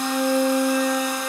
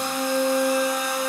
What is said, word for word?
(no speech)